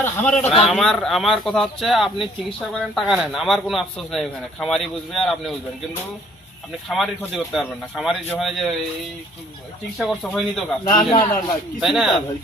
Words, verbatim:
আমার আমার কথা হচ্ছে আপনি চিকিৎসা করেন টাকা নেন, আমার কোনো আফসোস নেই ওখানে, খামারি বুঝবে আর আপনি বুঝবেন, কিন্তু আপনি খামারির ক্ষতি করতে পারবেন না। খামারির যখন যে চিকিৎসা করতে হয়নি তো কাজ, তাই না?